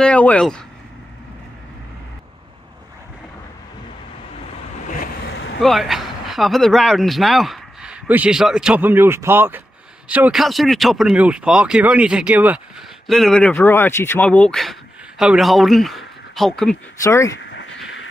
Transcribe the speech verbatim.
There will. Right, up at the Rowdens now, which is like the top of Mules Park. So we cut through the top of the Mules Park, if only to give a little bit of variety to my walk over to Holden, Holcombe, sorry.